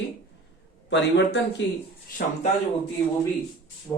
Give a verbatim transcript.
परिवर्तन की क्षमता जो होती है वो भी